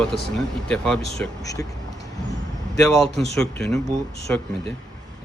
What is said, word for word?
Batasını ilk defa biz sökmüştük. Dev altın söktüğünü bu sökmedi.